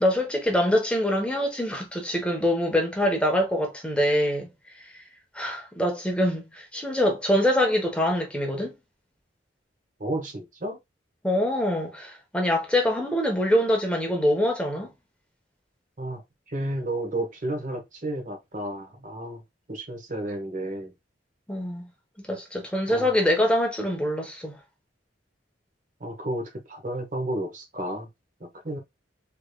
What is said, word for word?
나 솔직히 남자친구랑 헤어진 것도 지금 너무 멘탈이 나갈 것 같은데, 나 지금 심지어 전세 사기도 당한 느낌이거든? 어, 진짜? 어, 아니, 악재가 한 번에 몰려온다지만 이건 너무하지 않아? 아, 걔, 너, 너 빌려 살았지? 맞다. 아, 조심했어야 되는데. 어, 나 진짜 전세 아, 사기 내가 당할 줄은 몰랐어. 아, 그거 어떻게 받아낼 방법이 없을까? 야, 큰일 났다.